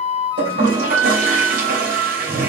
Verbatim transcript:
(no speech)